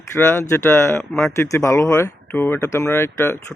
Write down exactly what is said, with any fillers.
যেটা মাটিতে ভালো হয়। তো এটাতে আমরা একটা ছোট